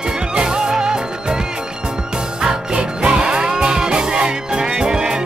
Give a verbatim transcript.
(no speech)